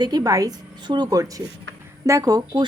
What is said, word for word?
দেখি বাইশ শুরু করছি। দেখো কুশ